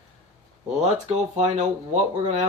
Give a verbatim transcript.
Let's go find out what we're going to have